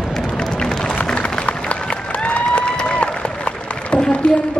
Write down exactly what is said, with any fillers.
Perhatian